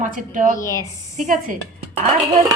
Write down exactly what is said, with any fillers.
মাছের টক, ঠিক আছে। আর